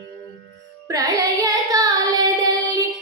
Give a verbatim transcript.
ಪ್ರಳಯ ಕಾಲದಲ್ಲಿ